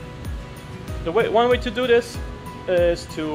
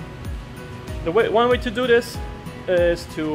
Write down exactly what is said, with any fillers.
The way, one way to do this is to